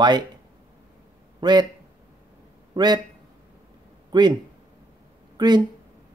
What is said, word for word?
white, red, red, green, green.